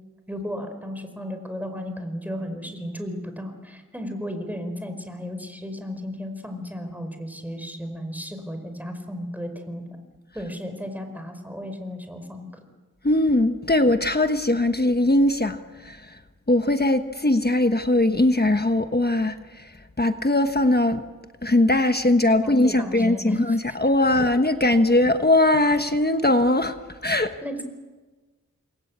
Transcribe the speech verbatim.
如果当时放着歌的话，你可能就有很多事情注意不到。但如果一个人在家，尤其是像今天放假的话，我觉得其实是蛮适合在家放歌听的，或者是在家打扫卫生的时候放歌。嗯，对，我超级喜欢这是一个音响，我会在自己家里的后有一个音响，然后哇，把歌放到很大声，只要不影响别人的情况下，哇，那个感觉，哇，谁能懂？那